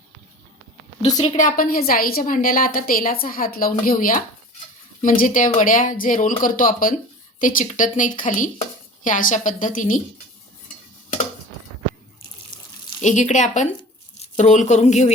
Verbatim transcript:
दुसरीकडे आपण हे जाळीच्या भांड्याला आता तेलाचा हात लावून घेऊया, म्हणजे त्या वड्या जे रोल करतो आपण ते चिकटत नाहीत खाली. ह्या अशा पद्धतीने एकीकडे आपण रोल करून घेऊया.